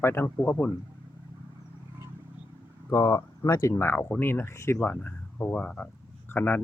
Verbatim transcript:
ไปทางปัวพุ่นก็น่าจะหนาวกว่านี้นะคิดว่านะเพราะว่าขนาด